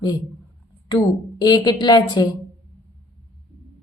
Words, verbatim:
બે ટુ એ કેટલા છે